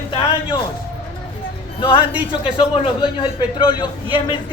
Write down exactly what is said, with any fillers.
treinta años nos han dicho que somos los dueños del petróleo y es mentira.